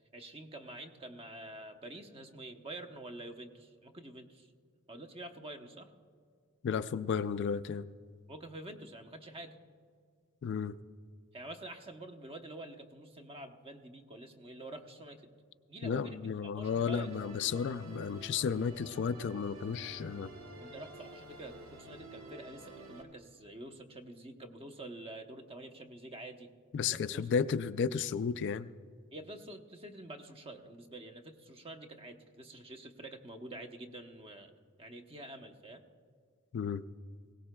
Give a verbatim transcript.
عشرين كان مع انت كان مع باريس، ده اسمه ايه، بايرن ولا يوفنتوس؟ ممكن يوفنتوس. هو دلوقتي بيلعب في بايرن صح؟ بيلعب في بايرن دلوقتي يعني. هو كان في يوفنتوس يعني ما خدش حاجه. امم يعني مثلا احسن برضه بالواد اللي هو اللي كان في نص الملعب فان دي بيك ولا اسمه ايه، اللي هو راح مانشستر يونايتد. جيل لا ابو جيل ما- اه لا ما- بس هو راح مانشستر يونايتد في وقت ما كانوش. انت راح تسعتاشر فكره مانشستر يونايتد كان فرقه لسه في المركز يوصل تشامبيونز ليج، كانت بتوصل دور الثمانيه في تشامبيونز ليج عادي. بس كانت في بداية في بداية السقوط يعني. هي بدايه السقوط من بعد سولشاير بالنسبه لي، يعني فكره سولشاير دي كانت عادي، كانت لسه لسه الفرقه كانت موجوده عادي جدا، ويعني فيها امل، فاهم. امم